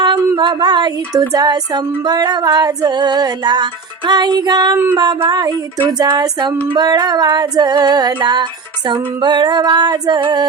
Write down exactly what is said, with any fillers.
अंबाबाई तुझा संबळ वाजला, आई ग अंबाबाई तुझा संबळ वाजला, संबळ वाजला.